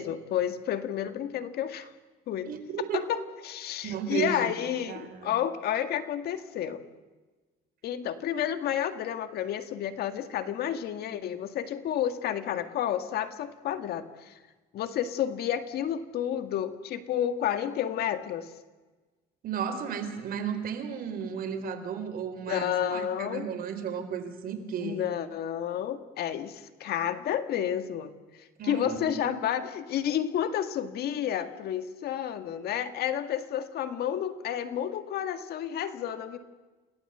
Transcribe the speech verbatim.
Pois foi o primeiro brinquedo que eu fui. Não E aí, acredito. olha, olha o que aconteceu. Então, primeiro, o maior drama pra mim é subir aquelas escadas. Imagine aí, você é tipo escada em caracol, sabe? Só que quadrado. Você subir aquilo tudo, tipo quarenta e um metros. Nossa, mas, mas não tem um, um elevador ou uma, sei lá, escada Não, rolante, alguma coisa assim? Porque, não, é escada mesmo. Que você caramba, já vai. E enquanto eu subia pro insano, né? Eram pessoas com a mão no, é, mão no coração e rezando.